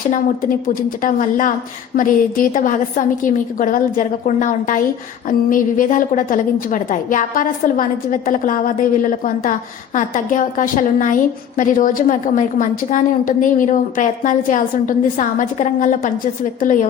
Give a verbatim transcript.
దక్షిణామూర్తిని పూజించటం వల్ల మరి జీవిత భాగస్వామికి మీకు గొడవలు జరగకుండా ఉంటాయి. మీ విభేదాలు కూడా తొలగించబడతాయి. వ్యాపారస్తులు వాణిజ్యవేత్తలకు లావాదేవీలకు అంత తగ్గే అవకాశాలు ఉన్నాయి. మరి రోజు మీకు మీకు మంచిగానే ఉంటుంది. మీరు ప్రయత్నాలు చేయాల్సి ఉంటుంది. సామాజిక రంగంలో పనిచేసే వ్యక్తులు